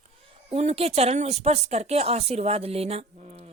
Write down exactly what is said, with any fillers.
उनके चरण स्पर्श करके आशीर्वाद लेना।